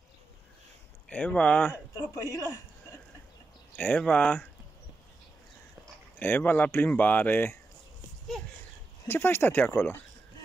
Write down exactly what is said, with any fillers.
Eva. Troppo ila. Eva. Eva la plimbare. Ce faci, tati, acolo?